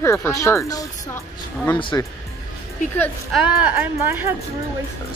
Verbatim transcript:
Here for uh, shirts. No, it's not. Let me see. Because uh, I might have threw away some.